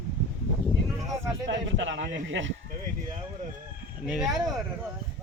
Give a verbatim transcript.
ಇನ್ನೂರು